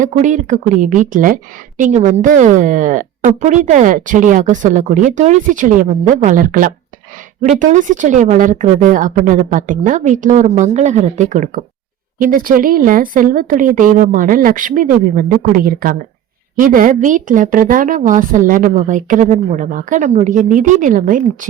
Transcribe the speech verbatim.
குடியிருக்கக்கூடிய வீட்டுல நீங்க வந்து புனித செடியாக சொல்லக்கூடிய துளசி செடியை வந்து வளர்க்கலாம். இப்படி துளசி செடியை வளர்க்கிறது அப்படின்றத பாத்தீங்கன்னா வீட்டுல ஒரு மங்களகரத்தை கொடுக்கும். இந்த செடியில செல்வத்துடைய தெய்வமான லக்ஷ்மி தேவி வந்து குடியிருக்காங்க. இத வீட்டுல பிரதான வாசல்ல நம்ம வைக்கிறதன் மூலமாக நம்மளுடைய நிதி நிலைமை நிச்சயம்